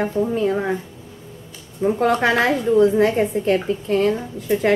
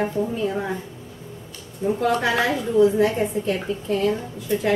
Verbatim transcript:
A forminha lá. Vamos colocar nas duas, né? Que essa aqui é pequena. Deixa eu te